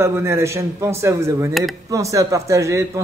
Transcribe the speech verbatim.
Abonnez à la chaîne, pensez à vous abonner, pensez à partager, pensez